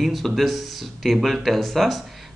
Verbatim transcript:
So this table tells us